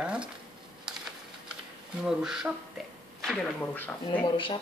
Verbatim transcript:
Numărul șapte. Cine e la numărul șapte? Numărul șapte.